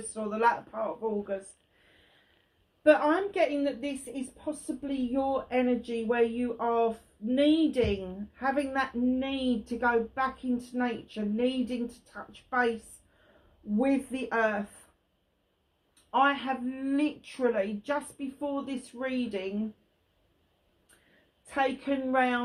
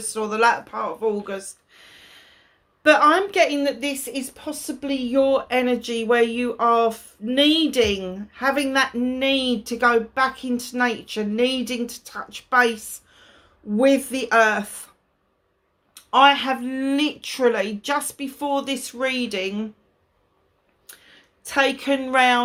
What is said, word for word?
or the latter part of August. But I'm getting that this is possibly your energy where you are needing, having that need to go back into nature, needing to touch base with the earth. I have literally, just before this reading, taken round